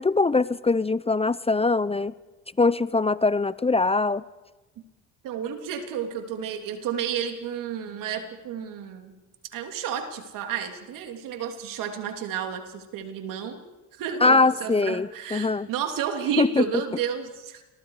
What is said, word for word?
muito bom para essas coisas de inflamação, né? Tipo, anti-inflamatório natural. Então, o único jeito que eu, que eu tomei, eu tomei ele com uma época com. É um shot. Ah, esse negócio de shot matinal lá que você espreme limão. Ah, sei. Uhum. Nossa, é horrível, meu Deus.